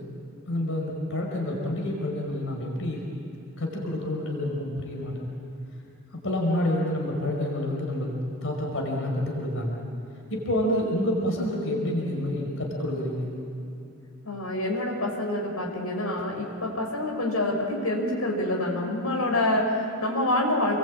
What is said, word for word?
நம்ம அந்த பழக்கங்கள், பண்டிகை பழக்கங்கள் நாம் எப்படி கற்றுக் கொடுக்குறோன்றது ரொம்ப முக்கியமானது. அப்போல்லாம் முன்னாடி வந்து நம்ம பழக்கங்கள் வந்து நம்ம தாத்தா பாட்டிங்கெல்லாம் கற்றுக் கொடுத்தாங்க. இப்போ வந்து உங்கள் பசங்களுக்கு எப்படி நீங்கள் இது மாதிரி கற்றுக் கொடுக்குறீங்க? ஆ, என்னோட பசங்களுக்கு பார்த்தீங்கன்னா, இப்ப பசங்க கொஞ்சம் அத பத்தி தெரிஞ்சுக்கிறது இல்ல தான். நம்மளோட நம்ம வாழ்ந்த வாழ்க்கை